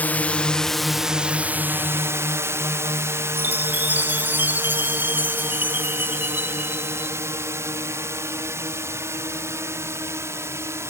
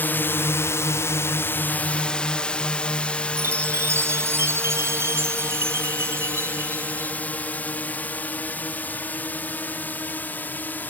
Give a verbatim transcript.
(no speech)